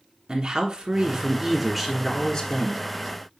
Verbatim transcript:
and how free from either she had always been.